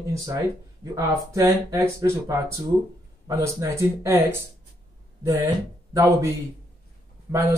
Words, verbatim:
inside, you have ten x raised to the power two minus nineteen x, then that will be minus